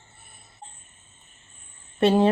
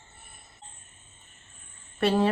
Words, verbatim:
പിന്നെ